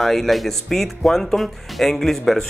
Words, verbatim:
Hay Lightspeed, Quantum, English version